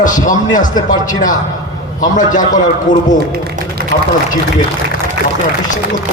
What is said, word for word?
সামনে আসতে পারছি না, আমরা যা করার করব, আপনারা জিতবেন, আপনারা বিশ্বাস করতে